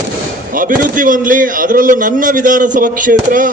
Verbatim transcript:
ಅಭಿವೃದ್ಧಿ ಹೊಂದಲಿ. ಅದರಲ್ಲೂ ನನ್ನ ವಿಧಾನಸಭಾ ಕ್ಷೇತ್ರ